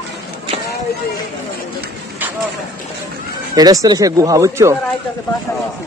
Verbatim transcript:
এটা হচ্ছে সে গুহা, বুঝছো?